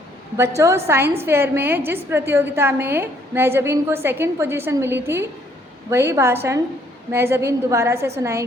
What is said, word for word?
बच्चों, science fair में जिस प्रतियोगिता में महजबीन को सेकंड पोजीशन मिली थी, वही भाषण महजबीन दोबारा से सुनाएंगे।